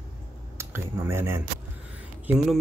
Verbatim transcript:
Okay, mamaya na yan. Yung